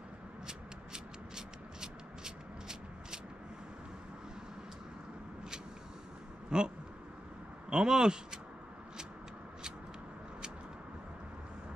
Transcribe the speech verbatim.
Oh, almost.